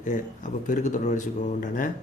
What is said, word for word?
அப்போ பெருக்கு தொடர் வரிசைக்கு உண்டான